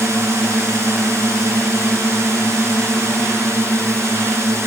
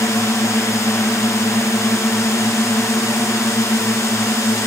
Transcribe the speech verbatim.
(no speech)